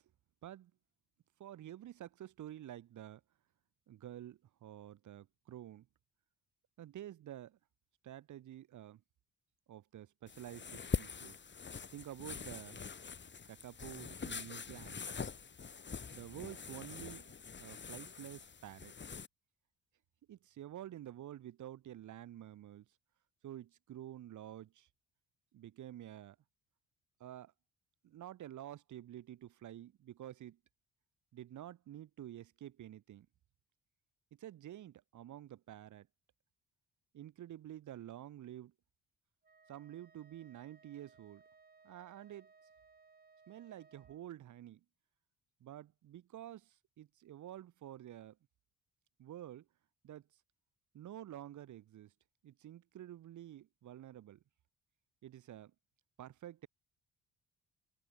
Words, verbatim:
But for every success story like the girl or the crown, uh, there's the strategy uh, of the specialized people. Think about the Kakapos in New Zealand, the world's only uh, flightless parrot. It's evolved in the world without a land mammals, so it's grown large, became a, a not a lost ability to fly because it did not need to escape anything. It's a giant among the parrot. Incredibly, the long lived, some live to be ninety years old, a- and it smell like a old honey. But because it's evolved for the world that's no longer exist, it's incredibly vulnerable. It is a perfect